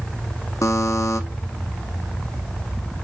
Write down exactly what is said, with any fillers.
(no speech)